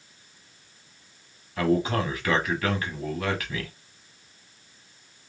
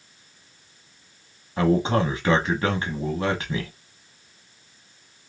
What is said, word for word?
I will come if Doctor Duncan will let me.